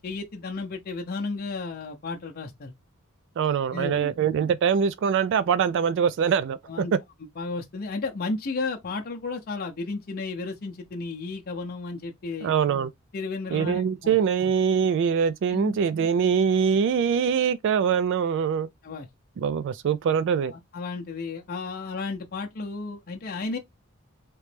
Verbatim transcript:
చెయ్యెత్తి దండం పెట్టే విధానంగా పాటలు రాస్తారు. అవునవును. ఆయన ఎ ఎంత టైం తీసుకున్నాడంటే ఆ పాట అంత మంచిగొస్తదని అర్థం. అంత బాగా వస్తుంది. అంటే మంచిగా పాటలు కూడా చాలా విరించినై విరసించితిని ఈ కవనం అని చెప్పి అవునవును. సిరివెన్నెల లాంటి పాట. విరించినై విరచించితిని ఈ కవనం. శభాష్! అబ్బబ్బబ్బా! సూపరుంటది. అ అలాంటిది ఆహ్, అలాంటి పాటలు అంటే ఆయనే